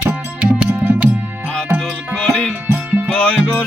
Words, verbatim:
আব্দুল করিম কয় গো